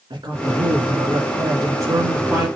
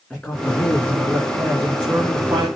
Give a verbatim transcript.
I got the hate and blood clot and thrown the fight